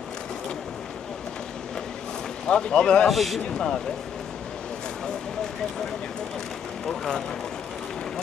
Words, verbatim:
Abi abi, abi, abi girme abi. O kadar.